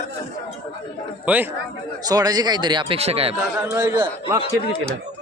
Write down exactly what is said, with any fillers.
होय सोडायची काहीतरी अपेक्षा काय मागचे किती